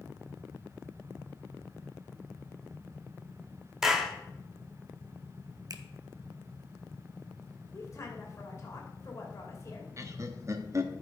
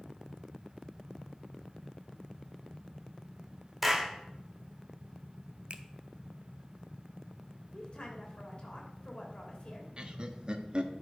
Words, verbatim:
We've timed enough for our talk, for what brought us here.